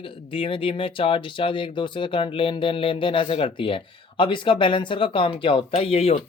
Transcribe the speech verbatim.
धीमे धीमे charge discharge एक दूसरे से करंट लेन देन लेन देन ऐसे करती है। अब इसका बैलेंसर का काम क्या होता है, यही होता